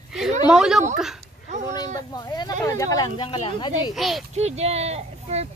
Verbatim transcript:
Mahulog ka. Ano na yung bag mo? Eh, ano ka? Diyan ka lang, diyan ka lang. Adi. For the, for